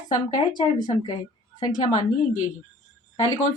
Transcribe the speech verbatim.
सम का है चाहे विषम का है, संख्या माननी है ये है। पहले कौन